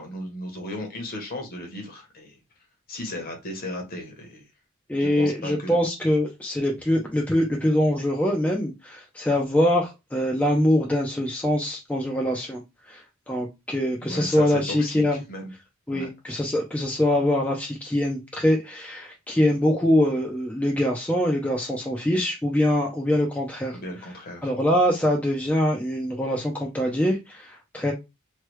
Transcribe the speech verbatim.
Nous nous aurions une seule chance de le vivre et si c'est raté, c'est raté et je pense Et pas je que pense que c'est le plus, le plus, le plus dangereux même, c'est avoir euh, l'amour d'un seul sens dans une relation. Donc, euh, que ce ouais, ça soit la c'est fille qui toxique aime, même. Ouais, oui, que ça, soit- que ce soit avoir la fille qui aime très, qui aime beaucoup euh, le garçon et le garçon s'en fiche, ou bien, ou bien le ou contraire. bien le contraire. Alors là, ça devient une relation, comme tu as dit, très